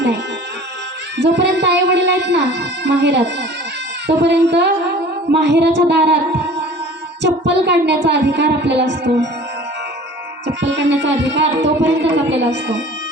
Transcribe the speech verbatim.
जोपर्यंत आई वडील आहेत ना माहेरात, तोपर्यंत माहेराच्या दारात चप्पल काढण्याचा अधिकार आपल्याला असतो. चप्पल काढण्याचा अधिकार तोपर्यंतच आपल्याला असतो.